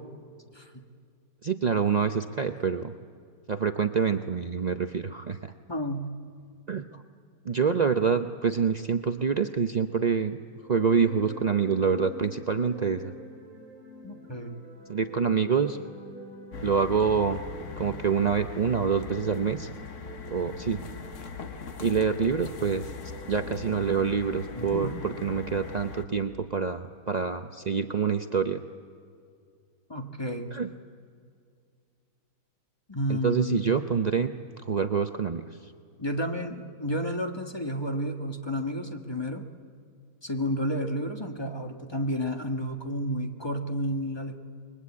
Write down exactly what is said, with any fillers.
Sí, claro, uno a veces cae, pero, o sea, frecuentemente me, me refiero. Ah, Yo, la verdad, pues en mis tiempos libres casi siempre juego videojuegos con amigos, la verdad, principalmente esa. ok. Salir con amigos lo hago como que una vez, una o dos veces al mes, o sí. Y leer libros, pues ya casi no leo libros por, porque no me queda tanto tiempo para, para seguir como una historia. Ok. Entonces, Mm, si yo pondré jugar juegos con amigos. yo también, yo en el orden sería jugar videojuegos con amigos, el primero. Segundo, leer libros, aunque ahorita también a- ando como muy corto en la lectura.